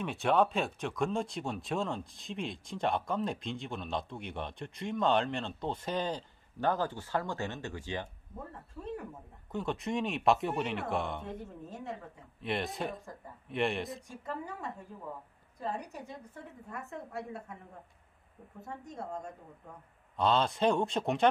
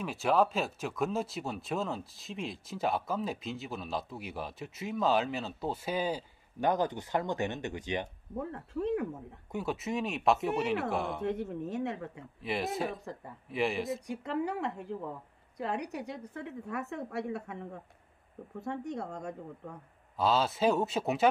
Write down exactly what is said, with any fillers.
저 앞에 저 건너집은 저는 집이 진짜 아깝네. 빈집으로 놔두기가. 저 주인만 알면은 또 새 나가지고 살면 되는데, 그지야? 몰라. 주인은 몰라. 그러니까 주인이 바뀌어 버리니까. 저 집은 옛날부터 예, 새 없었다. 예, 예. 집 감능만 해주고 저 아래째 저도 썰이도 다 썩어 빠지려고 하는 거 그 부산띠가 와가지고 또. 아, 새 없이 공짜